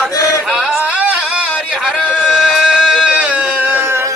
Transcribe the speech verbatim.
Hare Hare